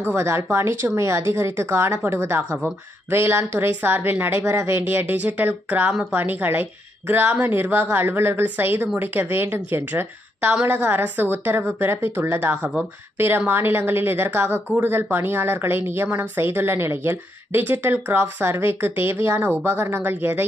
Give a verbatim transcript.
வழங்குவதால் பணிச்சுமை அதிகரித்து காணப்படுவதாகவும் வேளாண் துறை சார்பில் நடைபெற வேண்டிய டிஜிட்டல் கிராம பணிகளை கிராம நிர்வாக அலுவலர்கள் செய்து முடிக்க வேண்டும் என்று தமிழக அரசு உத்தரவு பிறப்பித்துள்ளதாகவும் பிற மாநிலங்களில் இதற்காக கூடுதல் பணியாளர்களை நியமனம் செய்துள்ள நிலையில் டிஜிட்டல் கிராப் சர்வேக்கு தேவையான உபகரணங்கள் எதை